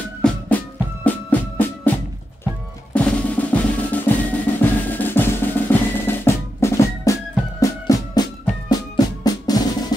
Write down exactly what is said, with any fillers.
(no speech)